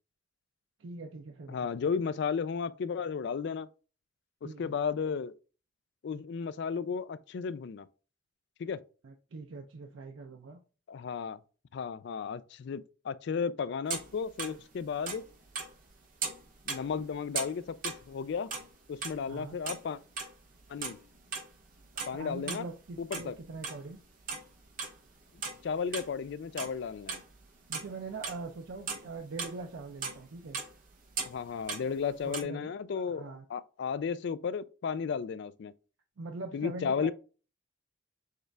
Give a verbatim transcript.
ठीक है ठीक है फिर हाँ, जो भी मसाले हों आपके पास वो डाल देना। उसके बाद उस उन मसालों को अच्छे से भुनना, ठीक है। ठीक है, अच्छे से फ्राई कर दूंगा। हाँ हाँ हाँ, अच्छे से अच्छे से पकाना उसको। फिर उसके बाद नमक नमक डाल के सब कुछ हो गया तो उसमें डालना हाँ। फिर आप पानी पानी डाल देना ऊपर तक। कितना अकॉर्डिंग? चावल के अकॉर्डिंग, जितने चावल डालना है। जैसे मैंने ना सोचा हूँ डेढ़ गिलास चावल लेता हूँ, ठीक है। हाँ हाँ, डेढ़ गिलास चावल लेना है ना, तो हाँ। आधे से ऊपर पानी डाल देना उसमें, मतलब क्योंकि चावल